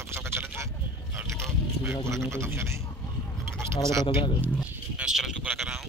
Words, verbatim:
सबका चैलेंज है और देखो मैं पूरा कर पाता हूँ या नहीं अपने दोस्तों के साथ। मैं उस चैलेंज को पूरा कर रहा हूँ।